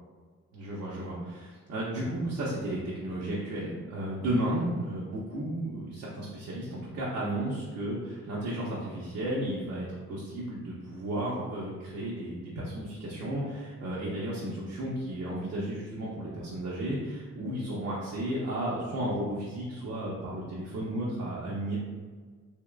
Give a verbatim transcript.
Je vois, je vois. Heu, du coup, ça, c'était les technologies actuelles. Heu, demain, heu, beaucoup, heu, certains spécialistes en tout cas, annoncent que l'intelligence artificielle, il va être possible de pouvoir, heu, créer des des personnifications, heu et d'ailleurs, c'est une solution qui est envisagée justement pour les personnes âgées, où ils auront accès à soit un robot physique, soit, heu, par le téléphone ou autre, à aligner